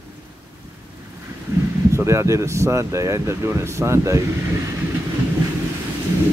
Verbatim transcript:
So then I did it Sunday. I ended up doing it Sunday.